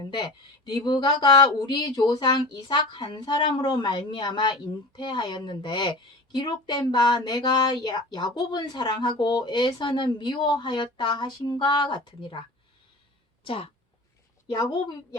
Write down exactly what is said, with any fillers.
근데 리브가가 우리 조상 이삭 한 사람으로 말미암아 잉태하였는데 기록된 바 내가 야, 야곱은 사랑하고 에서는 미워하였다 하신과 같으니라. 자, 야곱